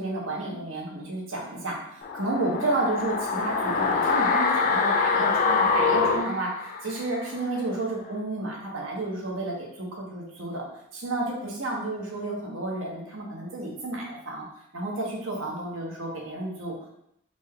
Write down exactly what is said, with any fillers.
间的管理人员可能就是讲一下，可能我不知道，就是说其他组的，像你刚才讲的百叶窗，百叶窗的话，其实是因为就是说这个公寓嘛，它本来就是说为了给租客就是租的，其实呢就不像就是说有很多人他们可能自己自买的房，然后再去做房东，就是说给别人租。